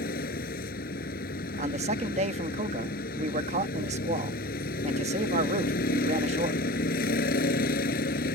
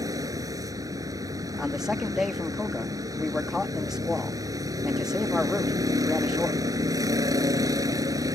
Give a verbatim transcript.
On the second day from Coca, we were caught in a squall, and to save our route, we ran ashore.